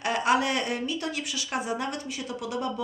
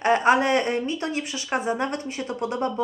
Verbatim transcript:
ale mi to nie przeszkadza, nawet mi się to podoba, bo